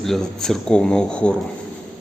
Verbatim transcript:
для церковного хору.